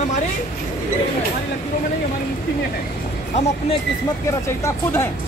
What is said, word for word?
हमारी हमारी लकीरों में नहीं, हमारी मुट्ठी में है। हम अपने किस्मत के रचयिता खुद हैं।